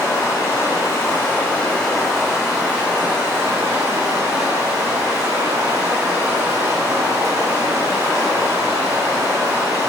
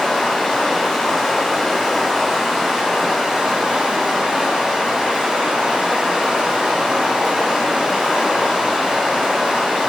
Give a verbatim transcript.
(no speech)